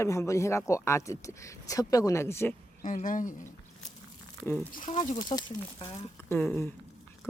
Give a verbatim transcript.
한번 해갖고 아 첫 빼구나 그치? 응, 난 응. 사가지고 썼으니까. 응, 응.